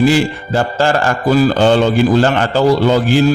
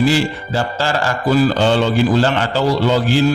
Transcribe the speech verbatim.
Ini daftar akun uh, login ulang atau login